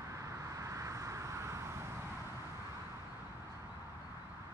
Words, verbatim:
(no speech)